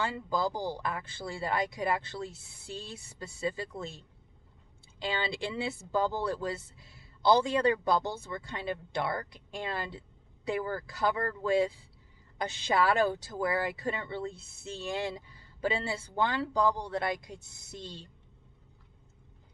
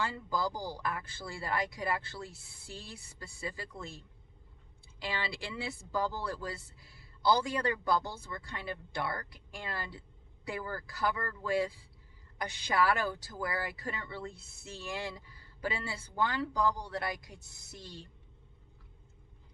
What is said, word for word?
one bubble actually that I could actually see specifically. And in this bubble, it was, all the other bubbles were kind of dark and they were covered with a shadow to where I couldn't really see in. But in this one bubble that I could see,